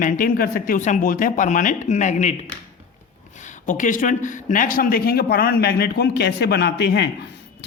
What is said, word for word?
Maintain कर सकती है, उसे हम बोलते हैं permanent magnet. Okay student, next हम देखेंगे परमानेंट मैग्नेट को हम कैसे बनाते हैं।